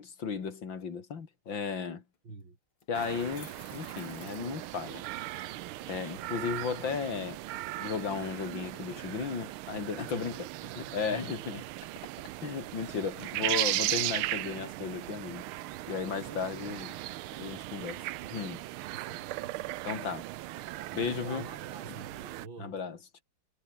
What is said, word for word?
destruído assim na vida, sabe? É, e aí, enfim, é muito fácil. É, inclusive vou até jogar um joguinho aqui do Tigrinho. Ai, tô brincando. É, mentira, vou, vou terminar de fazer minhas coisas aqui, amigo. E aí mais tarde a gente conversa. Hum. Então tá. Beijo, viu? Um abraço.